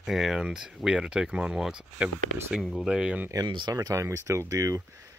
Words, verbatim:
and we had to take him on walks every single day, and in the summertime we still do.